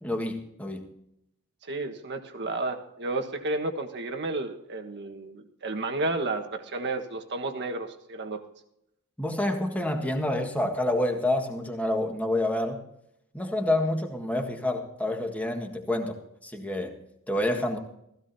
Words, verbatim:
Lo vi, lo vi. Sí, es una chulada. Yo estoy queriendo conseguirme el, el, el manga, las versiones, los tomos negros, así grandotes. Vos sabés, justo hay una tienda de eso acá a la vuelta, hace mucho que no, la vo- no voy a ver. No suelen tener mucho, pero me voy a fijar, tal vez lo tienen y te cuento. Así que te voy dejando.